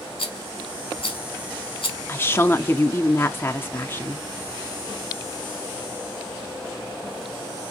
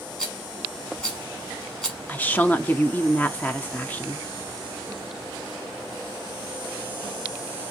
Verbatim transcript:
I shall not give you even that satisfaction.